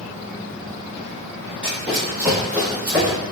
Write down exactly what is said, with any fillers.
(no speech)